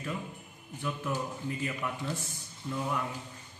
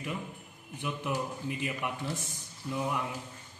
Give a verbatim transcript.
Joto media partners no ang